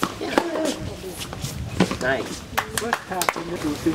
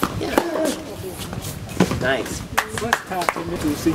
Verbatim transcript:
Nice.